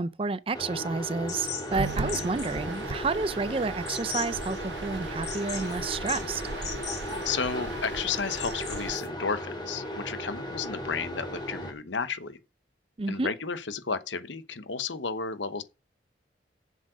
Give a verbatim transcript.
Important exercise is, but I was wondering, how does regular exercise help with feeling happier and less stressed? So, exercise helps release endorphins, which are chemicals in the brain that lift your mood naturally. And Mm-hmm. regular physical activity can also lower levels